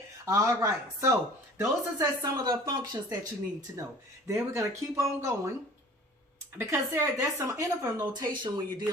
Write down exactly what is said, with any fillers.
All right, so those are just some of the functions that you need to know. Then we're going to keep on going because there, there's some interval notation when you deal